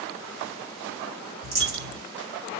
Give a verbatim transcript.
(no speech)